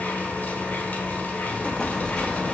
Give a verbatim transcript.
(no speech)